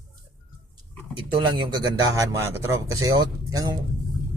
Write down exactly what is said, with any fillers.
ito lang yung kagandahan mga katropa, kasi yung